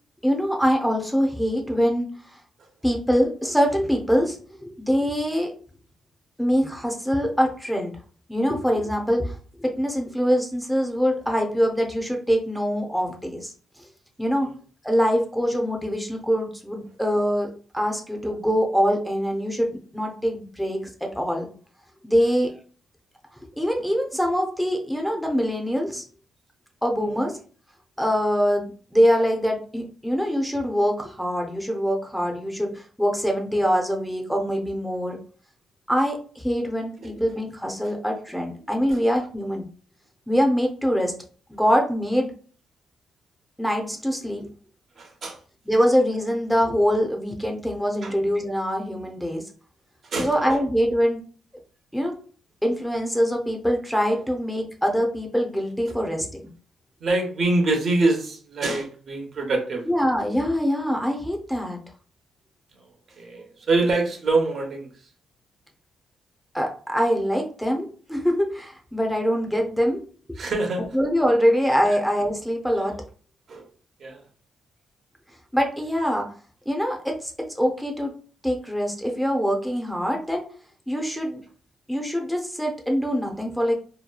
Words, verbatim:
You know, I also hate when people, certain peoples, they make hustle a trend. You know, for example, fitness influencers would hype you up that you should take no off days. You know, a life coach or motivational coach would uh, ask you to go all in and you should not take breaks at all. They even even some of the, you know, the millennials or boomers, uh they are like that, you, you know, you should work hard, you should work hard, you should work seventy hours a week or maybe more. I hate when people make hustle a trend. I mean, we are human, we are made to rest. God made nights to sleep. There was a reason the whole weekend thing was introduced in our human days. So I hate when, you know, influencers or people try to make other people guilty for resting. Like being busy is like being productive. Yeah, yeah, yeah. I hate that. Okay. So you like slow mornings. Uh, I like them, but I don't get them. I told you already, I, I sleep a lot. Yeah. But yeah, you know, it's it's okay to take rest. If you're working hard, then you should you should just sit and do nothing for like